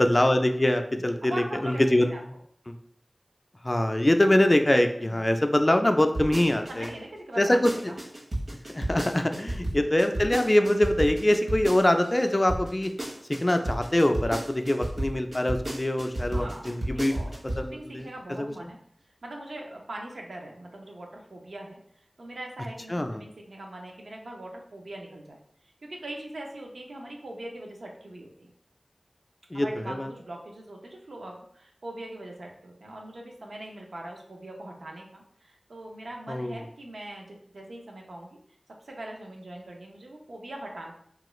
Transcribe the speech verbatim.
बदलाव देखिए आपके चलते लेके उनके जीवन हुँ। हाँ, ये तो मैंने देखा है कि हाँ, ऐसे बदलाव ना बहुत कम ही आते हैं। तो ऐसा कुछ ये तो है। चलिए आप ये मुझे बताइए कि ऐसी कोई और आदत है जो आप अभी सीखना चाहते हो पर आपको देखिए वक़्त नहीं मिल पा रहा है उसके लिए और शायद वो आपकी हाँ, ज़िंदगी भी और स्विमिंग पसंद है, सीखने का ऐसा बहुत कुछ? मन है। मतलब मुझे अ, पानी से डर है, मतलब मुझे वाटर फ़ोबिया है। तो मेरा ऐसा है कि मुझे अच्छा। स्विमिंग सीखने का मन है कि मेरा एक बार वाटर फ़ोबिया निकल जाए। क्योंकि कई चीज़ें ऐसी होती हैं कि हमारी फ़ोबिया की वज़ह से अटकी हुई होती हैं। ये हमारे तो है दिमाग में कुछ बात। ब्लॉकेजेज़ होते हैं जो फ़्लो अ, फ़ोबिया की वज़ह से अटके होते हैं और मुझे अभी समय नहीं मिल पा रहा है उस फ़ोबिया को हटाने का। तो मेरा मन है ओह! कि मैं ज जैसे ही समय पाऊँगी, सबसे पहले स्विमिंग जॉइन करनी है मुझे, वो फ़ोबिया हटाना